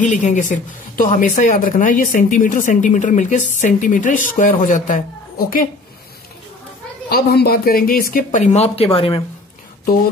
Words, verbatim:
ही लिखेंगे सिर्फ। तो हमेशा याद रखना है ये सेंटीमीटर सेंटीमीटर मिलके सेंटीमीटर स्क्वायर हो जाता है। ओके, अब हम बात करेंगे इसके परिमाप के बारे में। तो